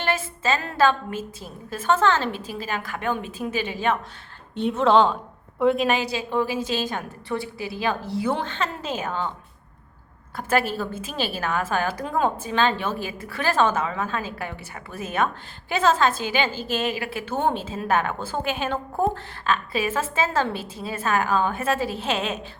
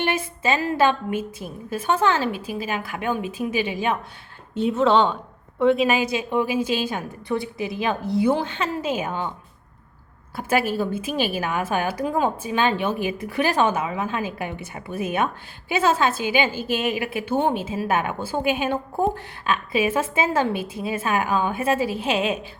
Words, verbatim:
stand-up meeting, 그 서서 하는 미팅, 그냥 가벼운 미팅들을요 일부러 organize, organization, 조직들이요 이용한대요. 갑자기 이거 미팅 얘기 나와서요 뜬금없지만 여기에 그래서 나올만 하니까 여기 잘 보세요. 그래서 사실은 이게 이렇게 도움이 된다라고 소개해놓고 아 그래서 스탠드업 미팅을 사, 어, 회사들이 해.